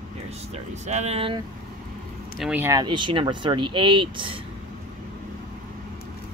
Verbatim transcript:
Here's thirty-seven. Then we have issue number thirty-eight.